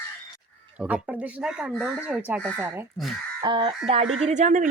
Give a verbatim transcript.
അപ്രതീക്ഷിതമായി കണ്ടോണ്ട് ചോദിച്ചാട്ടോ സാറേ, ഡാഡി ഗിരിജ എന്ന്